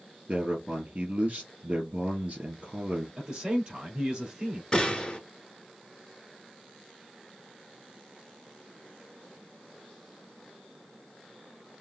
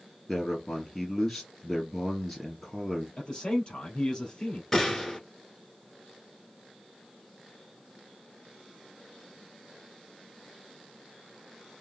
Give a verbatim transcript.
Thereupon he loosed their bonds and collars. At the same time, he is a thief.